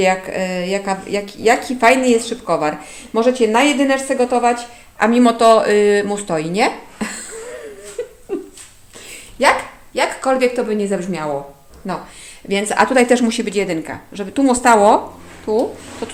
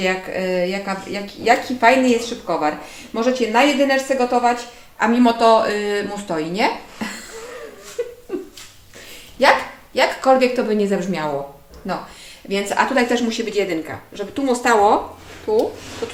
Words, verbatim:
Jak, jaka, jak, jaki fajny jest szybkowar. Możecie na jedyneczce gotować, a mimo to yy, mu stoi, nie? Jak? Jakkolwiek to by nie zabrzmiało. No, więc, a tutaj też musi być jedynka. Żeby tu mu stało, tu, to